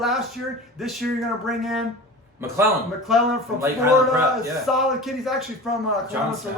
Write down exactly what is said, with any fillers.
last year. This year you're going to bring in McClellan. McClellan from, from Florida. Yeah. Solid kid. He's actually from uh, Columbus.